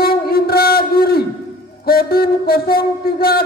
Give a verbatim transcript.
Indra Giri, Kodim nol tiga